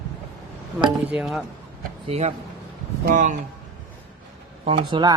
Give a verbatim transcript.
มันดีเซลครับสีครับกองกองโซล่า